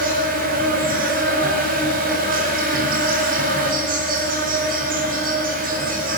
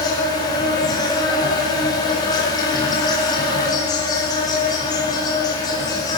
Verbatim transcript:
(no speech)